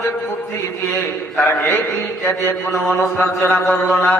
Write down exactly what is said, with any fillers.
বুদ্ধি দিয়ে তারা এই দিনটা দিয়ে কোনো অনুশোচনা করলো না।